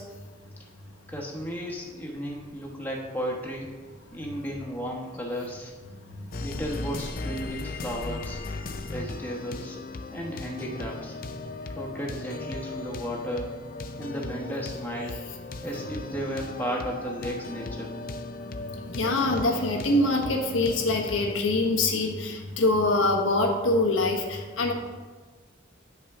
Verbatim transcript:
Kashmir's evening look like poetry, inked in warm colors. Little boats filled with flowers, vegetables, and handicrafts floated gently through the water, and the vendors smiled as if they were part of the lake's nature. Yeah, the floating market feels like a dream seen through a brought to life, and